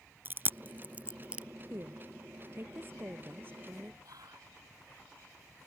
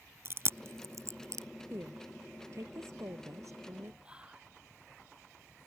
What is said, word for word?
Here, take this gold dust and